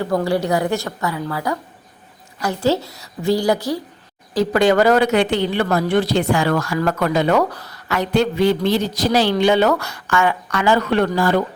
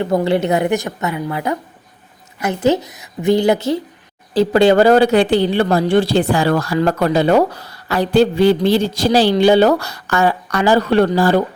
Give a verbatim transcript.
పొంగులేటి గారు అయితే చెప్పారనమాట. అయితే వీళ్ళకి ఇప్పుడు ఎవరెవరికైతే ఇండ్లు మంజూరు చేశారో హన్మకొండలో, అయితే వీ మీరిచ్చిన ఇండ్లలో అనర్హులు ఉన్నారు